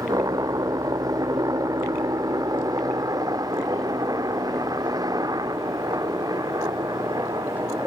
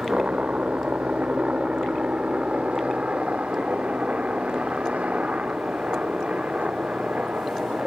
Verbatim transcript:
(no speech)